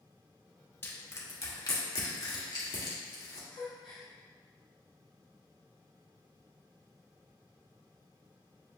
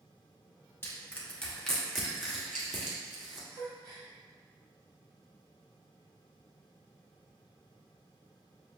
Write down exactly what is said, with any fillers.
(no speech)